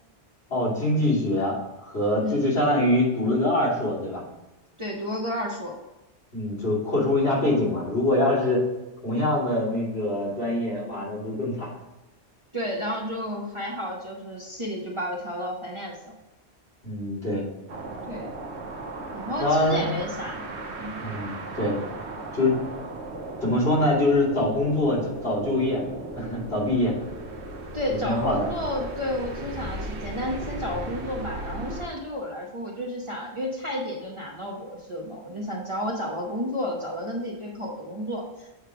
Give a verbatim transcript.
哦，经济学和就嗯，就相当于读了个二硕，对吧？对，读了个二硕。嗯，就扩充一下背景嘛。如果要是同样的那个专业的话，那就更惨。对，然后就还好，就是系里就把我调到 finance 了。嗯，对。对，然后其实也没他，啥。嗯，嗯，对，就怎么说呢？就是早工作、早就业、早毕业，对，也挺找工好的。作，对，我就想是简单先找工作吧。然后现在对我来说，我就是想，因为差一点就拿到博士了嘛，我就想找我找到工作了，找到跟自己对口的工作。